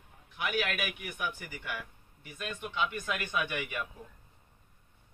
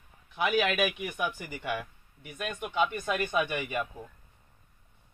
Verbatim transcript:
खाली आइडिया के हिसाब से दिखा है, डिजाइन तो काफी सारी आ जाएगी आपको।